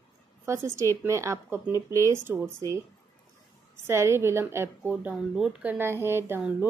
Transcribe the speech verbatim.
First step में आपको अपने प्ले स्टोर से सेरेबेलम ऐप को डाउनलोड करना है। डाउनलोड